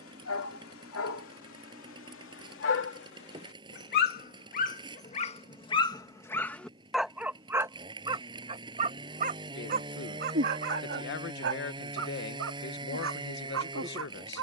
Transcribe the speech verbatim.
That the average American today pays more for his electrical service